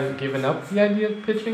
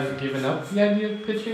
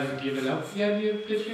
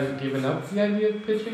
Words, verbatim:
Given up the idea of pitching?